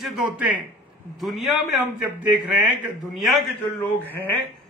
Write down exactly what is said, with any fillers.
होते हैं। दुनिया में हम जब देख रहे हैं कि दुनिया के जो लोग हैं